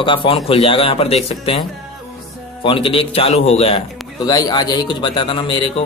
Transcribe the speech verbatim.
का फोन खुल जाएगा। यहाँ पर देख सकते हैं फोन के लिए चालू हो गया है। तो गाइस आज यही कुछ बताता ना मेरे को।